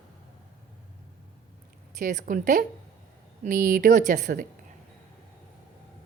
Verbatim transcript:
చేసుకుంటే నీట్గా వచ్చేస్తుంది.